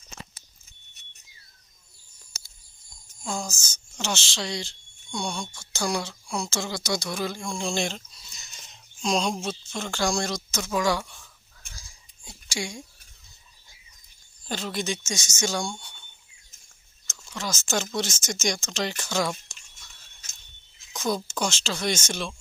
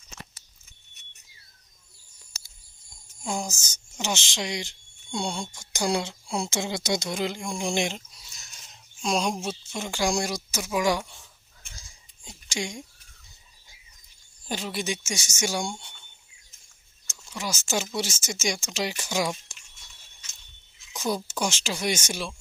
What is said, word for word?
আজ রাজশাহীর মোহাম্মদপুর থানার অন্তর্গত ধরুল ইউনিয়নের মোহাম্মদপুর গ্রামের উত্তরপাড়া একটি রোগী দেখতে এসেছিলাম। তো রাস্তার পরিস্থিতি এতটাই খারাপ, খুব কষ্ট হয়েছিল।